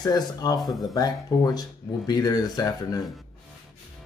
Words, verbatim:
Access off of the back porch will be there this afternoon.